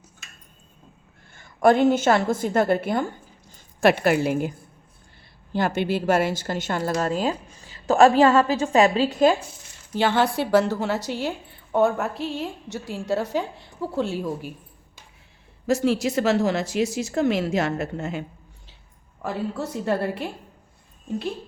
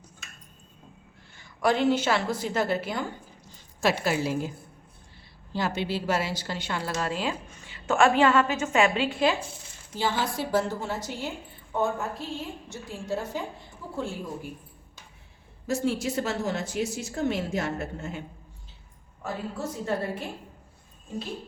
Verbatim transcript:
और इन निशान को सीधा करके हम कट कर लेंगे। यहाँ पे भी एक बारह इंच का निशान लगा रहे हैं। तो अब यहाँ पे जो फैब्रिक है यहाँ से बंद होना चाहिए और बाकी ये जो तीन तरफ है वो खुली होगी, बस नीचे से बंद होना चाहिए। इस चीज़ का मेन ध्यान रखना है। और इनको सीधा करके इनकी